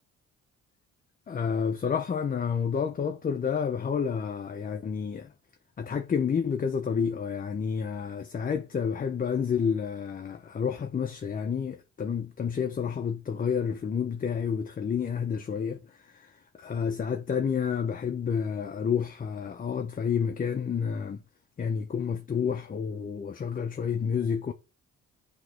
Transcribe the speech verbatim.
أه بصراحة أنا موضوع التوتر ده بحاول أ- يعني أتحكم بيه بكذا طريقة. يعني أه ساعات بحب أنزل أه أروح أتمشى. يعني التم- التمشية بصراحة بتغير في المود بتاعي وبتخليني أهدى شوية. أه ساعات تانية بحب آه، أروح آه، أقعد في أي مكان، آه، يعني يكون مفتوح وأشغل شوية ميوزك.